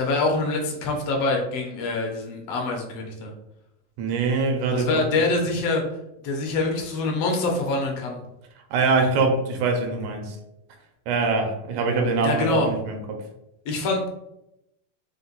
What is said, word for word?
Der war ja auch im letzten Kampf dabei gegen äh, diesen Ameisenkönig da. Nee, gerade. Das war der, der sich ja, der sich ja wirklich zu so einem Monster verwandeln kann. Ah ja, ich glaube, ich weiß, wen du meinst. Äh, ich habe ich hab den Namen ja, genau. nicht mehr im Kopf. Ich fand,